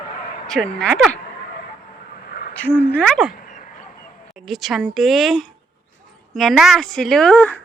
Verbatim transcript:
చిన్నడా చిన్నడా lagi cantik ngena silu